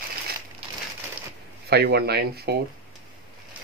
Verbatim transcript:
five one nine four